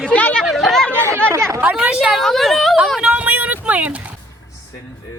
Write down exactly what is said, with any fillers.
Gel gel. Arkadaşlar abone olmayı unutmayın. Senin, e